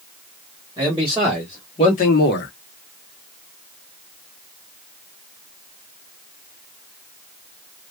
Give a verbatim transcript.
And besides, one thing more.